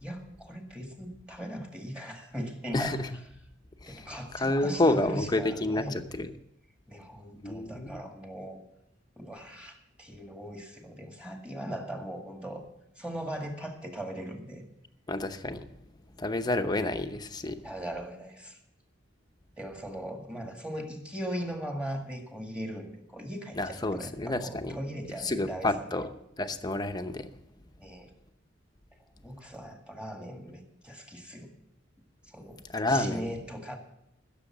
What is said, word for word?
いや、これ別に食べなくていいかなみたいな。やっぱ買っちゃう方が目的になっちゃってる。ね、本当だからもう、うわーっていうの多いっすよ。でもサーティワンだったらもう本当、その場でパッて食べれるんで。まあ確かに。食べざるを得ないですし。食べざるを得ないです。でもその、まだその勢いのままでこう入れるんで、こう家帰っちゃうと、そうですね、確かに。すぐパッと出してもらえるんで。ね、僕はやっぱラーメンめっちゃ好きっすよ。その、あ、ラーメンとか